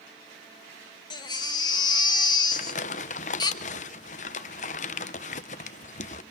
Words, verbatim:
(no speech)